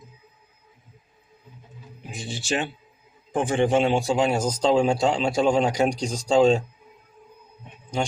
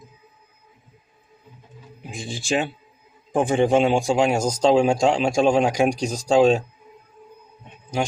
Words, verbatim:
Widzicie? Powyrywane mocowania zostały, meta, metalowe nakrętki zostały